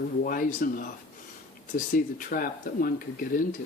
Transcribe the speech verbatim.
wise enough to see the trap that one could get into.